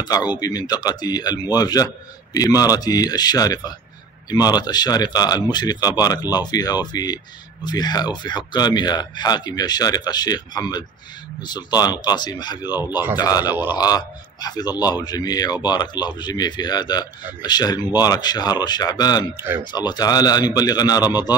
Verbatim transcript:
تقع بمنطقة الموافجة بإمارة الشارقة، إمارة الشارقة المشرقة بارك الله فيها وفي وفي وفي حكامها حاكمها الشارقة الشيخ محمد بن سلطان القاسم حفظه الله حفظ تعالى الله. ورعاه وحفظ الله الجميع وبارك الله في الجميع في هذا الشهر المبارك شهر شعبان. أيوة. نسأل الله تعالى أن يبلغنا رمضان